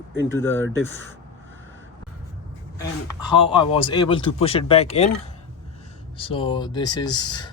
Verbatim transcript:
into the diff. And how I was able to push it back in. So this is